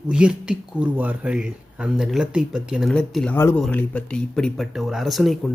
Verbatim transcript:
உயர்த்தி கூறுவார்கள். அந்த நிலத்தை பற்றி, அந்த நிலத்தில் ஆளுபவர்களை பற்றி, இப்படிப்பட்ட ஒரு அரசனை கொண்டு